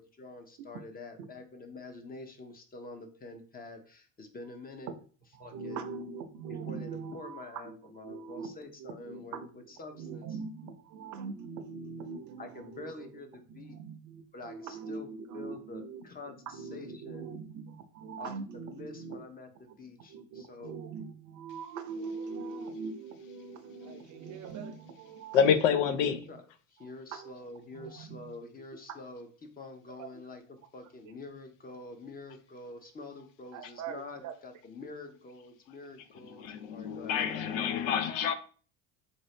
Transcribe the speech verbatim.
John started at, back when imagination was still on the pen pad. It's been a minute, fuck it. Before they record my album, I'm gonna say something with, with substance. I can barely hear the beat, but I can still feel the condensation off the mist when I'm at the beach. So, I can hear better. Let me play one beat. Here slow, here slow, here slow. Keep on going like a fucking miracle, miracle. Smell the roses. Now I've got the miracles, miracles. Right,